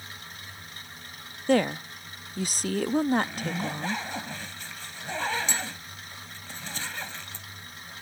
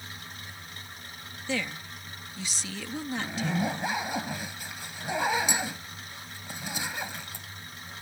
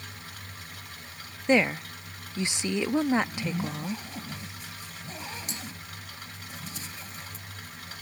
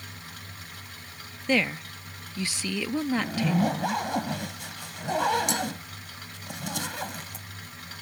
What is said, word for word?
There, you see, it will not take long.